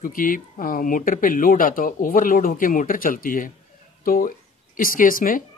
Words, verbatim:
क्योंकि मोटर पे लोड आता है, ओवरलोड होके मोटर चलती है। तो इस केस में